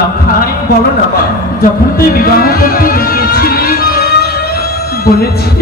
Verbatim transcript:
ভাই বলো না মা, যখন তুই বিবাহ করতে গিয়েছিলি বলেছিলি